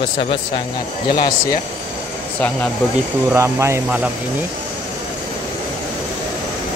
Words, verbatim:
Sahabat, sangat jelas ya, sangat begitu ramai malam ini.